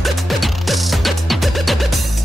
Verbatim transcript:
(no speech)